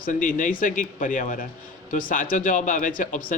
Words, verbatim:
પસંદગી નૈસર્ગિક પર્યાવરણ. તો સાચો જવાબ આવે છે ઓપ્શન